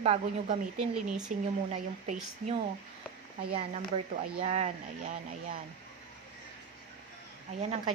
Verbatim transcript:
Bago nyo gamitin, linisin nyo muna yung paste nyo. Ayan, number two. Ayan, ayan, ayan. Ayan ang